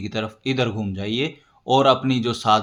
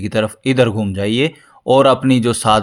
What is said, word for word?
की तरफ इधर घूम जाइए और अपनी जो सात